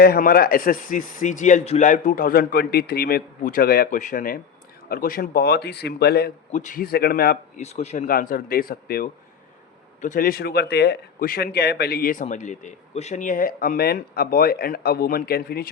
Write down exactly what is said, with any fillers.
हमारा SSC CGL जुलाई दो हज़ार तेईस में पूछा गया क्वेश्चन है और क्वेश्चन बहुत ही सिंपल है, कुछ ही सेकंड में आप इस क्वेश्चन का आंसर दे सकते हो। तो चलिए शुरू करते हैं। क्वेश्चन क्या है पहले ये समझ लेते हैं। क्वेश्चन ये है, a man a boy and a woman can finish